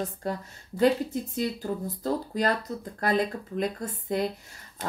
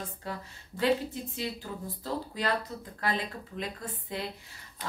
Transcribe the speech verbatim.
връзка, две петиции, трудността, от която така лека по лека се